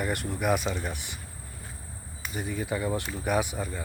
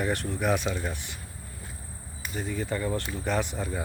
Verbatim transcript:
টাকা শুধু গাছ আর গাছ, যেদিকে তাকাবা শুধু গাছ আর গাছ।